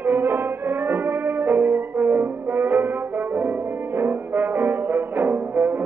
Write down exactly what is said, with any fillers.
(no speech)